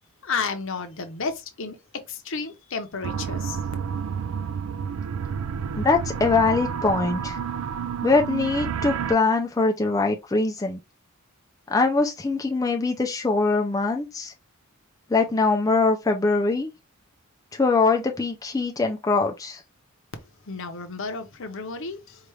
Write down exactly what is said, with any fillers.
I am not the best in extreme temperatures. That's a valid point. We'd need to plan for the right reason. I was thinking maybe the shoulder months, like November or February, to avoid the peak heat and crowds. November or February?